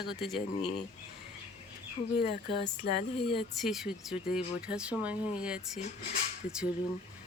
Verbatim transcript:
স্বাগত জানিয়ে খুবই আকাশ লাল হয়ে যাচ্ছে, সূর্যোদয় ওঠার সময় হয়ে গেছে। তো চলুন